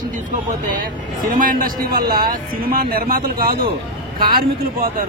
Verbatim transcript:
తీసుకోకపోతే cinema industry వల్ల cinema నిర్మాతలు కాదు కార్మికులు పోతారు.